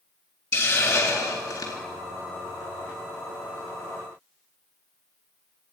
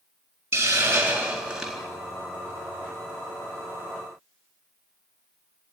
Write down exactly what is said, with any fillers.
(no speech)